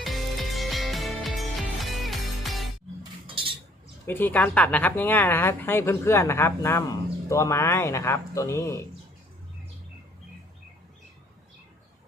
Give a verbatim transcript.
วิธีการตัดนะครับง่ายๆนะครับให้เพื่อนๆนะครับนำตัวไม้นะครับตัวนี้